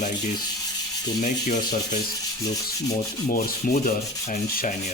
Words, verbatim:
like this to make your surface look more, more smoother and shinier.